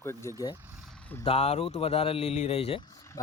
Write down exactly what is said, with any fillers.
કોઈક જગ્યાએ દારૂ વધારે લીલી રહી છે,